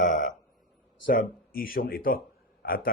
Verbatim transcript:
uh, sa isyong ito. At